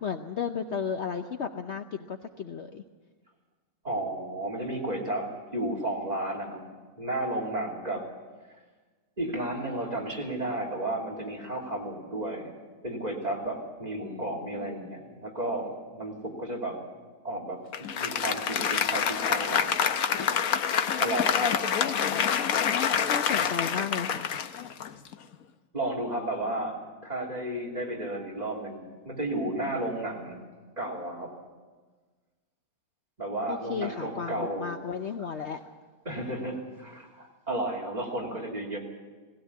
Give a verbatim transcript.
เหมือนเดินไปเจออะไรที่แบบมันน่ากินก็จะกินเลยอ๋อมันจะมีก๋วยจั๊บอยู่สองร้านนะครับหน้าโรงหนังกับอีกร้านหนึ่งเราจำชื่อไม่ได้แต่ว่ามันจะมีข้าวขาหมูด้วยเป็นก๋วยจั๊บแบบมีหมูกรอบมีอะไรอย่างเงี้ยแล้วก็น้ำซุปก็จะแบบออกแบบมีความจืดมีความเค็มหน่อยอร่อยมากน่าสนใจมากเลยลองดูครับแบบว่าถ้าได้ได้ไปเดินอีกรอบหนึ่งมันจะอยู่หน้าโรงหนังเก่าอะครับแบบว่าโอเคโรงหนังค่ะกวางเก่า บอกมาก็ไม่ได้หัวแล้ว ๆอร่อยครับแล้วคนก็จะเยอะ